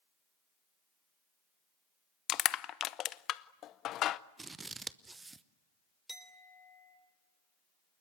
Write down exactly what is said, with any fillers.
(no speech)